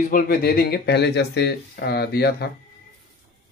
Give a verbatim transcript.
इस बल्ब पे दे देंगे पहले जैसे दिया था।